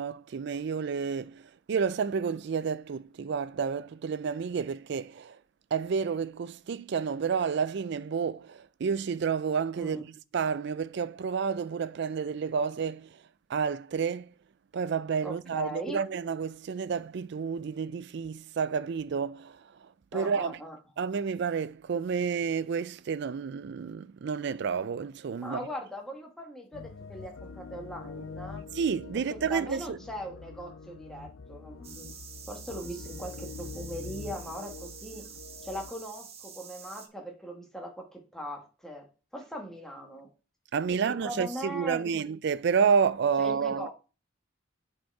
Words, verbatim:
Ottime, io le, io le ho sempre consigliate a tutti, guarda, a tutte le mie amiche perché è vero che costicchiano, però alla fine, boh, io ci trovo anche del Mm. risparmio perché ho provato pure a prendere delle cose altre, poi vabbè, lo Ok. sai, l'eurema è una questione d'abitudine, di fissa, capito? Ah, Però ah, ah. a me mi pare che come queste non, non ne trovo, insomma. Ma guarda, voglio farmi, tu hai detto che le hai comprate online, Sì, perché da me direttamente non su... c'è un negozio diretto, non- forse l'ho visto in qualche profumeria, ma ora così ce la conosco come marca perché l'ho vista da qualche parte, forse a Milano. A E Milano c'è dicono meglio, sicuramente, c'è il però negozio.